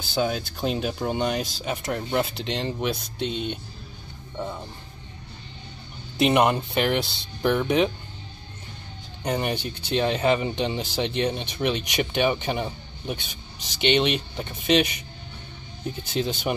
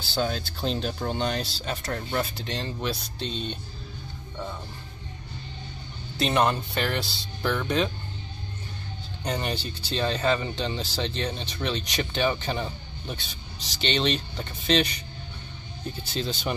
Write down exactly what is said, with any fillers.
sides cleaned up real nice after I roughed it in with the um, the non-ferrous burr bit. And as you can see, I haven't done this side yet, and it's really chipped out, kind of looks scaly like a fish. You can see this one